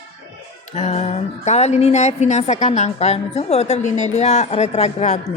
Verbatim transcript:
काळा लिनिन आहे finanța ca n-am care nu sunt că trebuie linelia retrograd